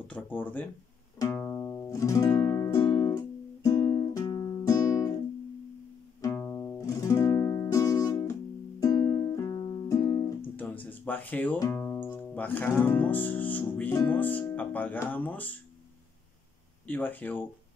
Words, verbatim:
otro acorde, entonces bajeo, bajamos, subimos, apagamos y bajeo